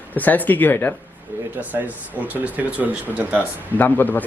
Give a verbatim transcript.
তো সাইজ কি কি হয় এটার? এটা সাইজ উনচল্লিশ থেকে চুয়াল্লিশ পর্যন্ত আছে। দাম কত?